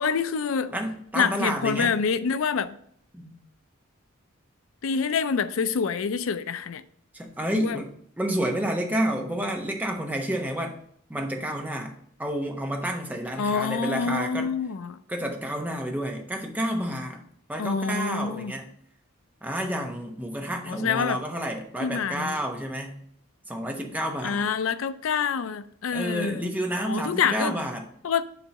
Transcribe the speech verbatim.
อันนี้คือตามตามตหลักเหตุผลเป็นลาดอะไรเงี้ยแบบนี้นึกว่าแบบตีให้เลขมันแบบสวยๆเฉยๆนะคะเนี่ยใช่เอ้ยนึกว่ามันมันสวยไหมล่ะเลขเก้าเพราะว่าเลขเก้าคนไทยเชื่อไงว่ามันจะก้าวหน้าเอาเอามาตั้งใส่ร้านอ๋ค้าเนี่ยเป็นราอคาก็ก็จะก้าวหน้าไปด้วยเก้าสิบเก้าบาทร้อยอ๋เก้าเก้าออย่างเงี้ยอ่าอย่างหมูกระทะแถวมอแสดงว่าแบบเราก็เท่าไหร่ร้อยที่มาแปดเก้าใช่ไหมสองร้อยสิบเก้าบาอ่าทร้อยเก้าเก้าเออเออรีฟิลอ๋อน้ำสามสิบทุกอย่างก็เก้าบาทปก